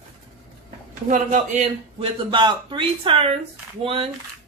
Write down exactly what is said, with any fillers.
I'm going to go in with about three turns. One,